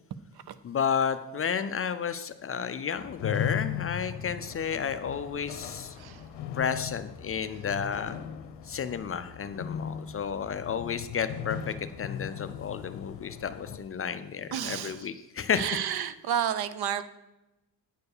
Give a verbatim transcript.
But when I was uh, younger, I can say I always present in the cinema and the mall. So I always get perfect attendance of all the movies that was in line there every week. Wow, like more